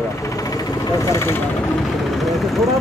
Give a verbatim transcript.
थोड़ा